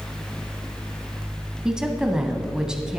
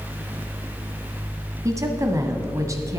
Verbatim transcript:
He took the lamp, which he carried